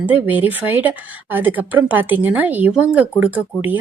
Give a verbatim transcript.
வந்து வெரிஃபைடு. அதுக்கப்புறம் பார்த்தீங்கன்னா இவங்க கொடுக்கக்கூடிய